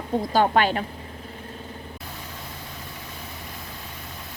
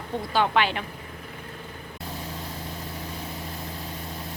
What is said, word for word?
ปลูกต่อไปเนาะ